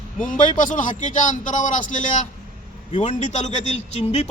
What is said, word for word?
मुंबईपासून हाकेच्या अंतरावर असलेल्या भिवंडी तालुक्यातील चिंबी